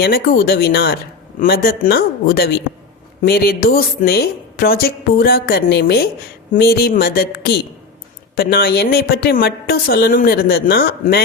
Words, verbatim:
எனக்கு உதவினார். मददना उदवी. मेरे दोस्त ने ப்ராஜெக்ட் पूरा करने में मेरी मदद की. இப்போ நான் என்னை பற்றி மட்டும் சொல்லணும்னு இருந்ததுன்னா